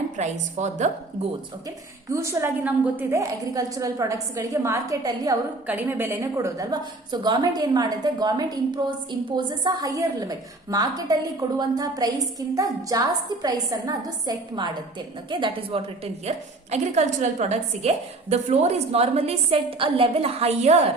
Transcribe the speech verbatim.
Price for the goods. Okay, usual ಆಗಿ ನಮ್ಗೆ ಗೊತ್ತಿದೆ ಅಗ್ರಿಕಲ್ಚರಲ್ ಪ್ರಾಡಕ್ಟ್ಸ್ ಗಳಿಗೆ ಮಾರ್ಕೆಟ್ ಅಲ್ಲಿ ಅವರು ಕಡಿಮೆ ಬೆಲೆನೇ ಕೊಡೋದಲ್ವಾ. ಸೊ ಗವರ್ಮೆಂಟ್ ಏನ್ ಮಾಡುತ್ತೆ, government impose imposes a higher limit. Market ಅಲ್ಲಿ ಕೊಡುವಂತಹ ಪ್ರೈಸ್ ಗಿಂತ ಜಾಸ್ತಿ ಪ್ರೈಸ್ ಅನ್ನ ಅದು ಸೆಟ್ ಮಾಡುತ್ತೆ. Okay, that is what return here. Agricultural products ಗೆ the floor is normally set a level higher